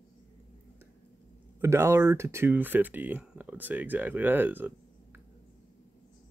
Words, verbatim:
A dollar to two fifty, I would say exactly. That is a